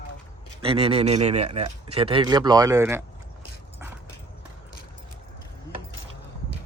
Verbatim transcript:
นี่นี่นี่นี่นี่เนี่ยเนี่ยเช็ดให้เรียบร้อยเลยเนี่ย